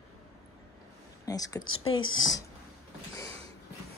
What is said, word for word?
Nice good space.